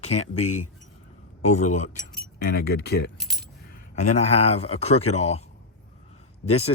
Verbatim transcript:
can't be overlooked in a good kit. And then I have a Crooked All. This is